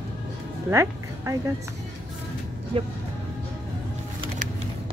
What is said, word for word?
black, I guess. Yep.